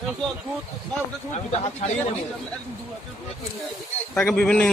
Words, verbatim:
তাকে বিভিন্ন